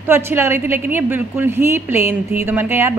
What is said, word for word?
तो अच्छी लग रही थी, लेकिन ये बिल्कुल ही प्लेन थी। तो मैंने कहा यार